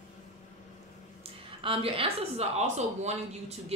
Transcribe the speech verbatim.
Um, your ancestors are also wanting you to get